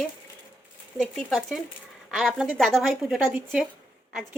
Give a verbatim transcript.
দেখতেই পাচ্ছেন। আর আপনাদের দাদাভাই পুজোটা দিচ্ছে আজকে।